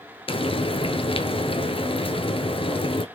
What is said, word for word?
(no speech)